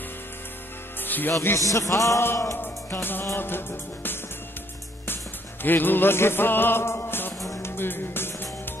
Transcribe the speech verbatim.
si avesse fatta nata quella che fa a me